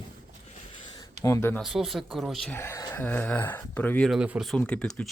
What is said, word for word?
Вон де насосик, коротше. Е, перевірили форсунки, підключили.